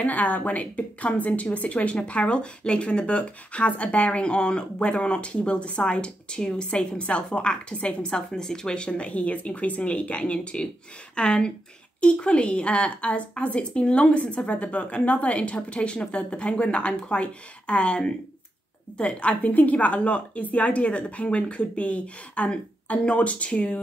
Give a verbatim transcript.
uh, when it comes into a situation of peril later in the book, has a bearing on whether or not he will decide to save himself or act to save himself from the situation that he is increasingly getting into. Um, Equally, uh, as, as it's been longer since I've read the book, another interpretation of the, the Penguin that I'm quite, um, that I've been thinking about a lot is the idea that the Penguin could be um, a nod to